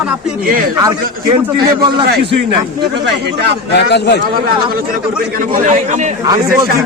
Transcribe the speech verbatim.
কিছুই নাই।